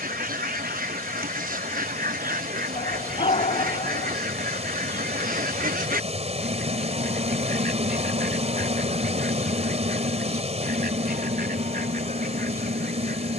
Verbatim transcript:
(no speech)